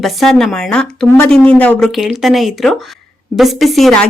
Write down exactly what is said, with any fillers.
ಬಸ್ಸಾರ್ನ ಮಾಡೋಣ. ತುಂಬಾ ದಿನದಿಂದ ಒಬ್ರು ಕೇಳ್ತಾನೆ ಇದ್ರು ಬಿಸಿ ಬಿಸಿ ರಾಗಿ